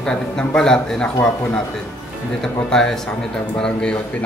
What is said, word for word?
Kadit ng balat ay nakuha po natin. Dito po tayo sa kanilang barangay at